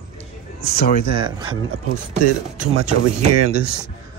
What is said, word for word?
Sorry that I haven't posted too much over here in this